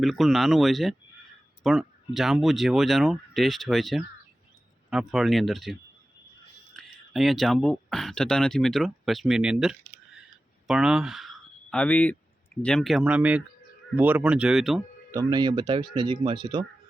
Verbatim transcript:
બિલકુલ નાનું હોય છે પણ જાંબુ જેવો જ આનો ટેસ્ટ હોય છે આ ફળની અંદરથી. અહીંયા જાંબુ થતા નથી મિત્રો કાશ્મીરની અંદર, પણ આવી જેમ કે હમણાં મેં બોર પણ જોયું હતું, તમને અહીંયા બતાવીશ નજીકમાં છે તો